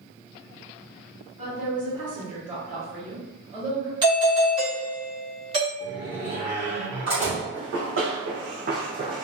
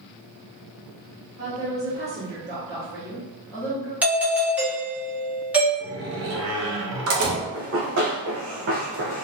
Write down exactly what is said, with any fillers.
But there was a passenger dropped off for you. A little girl.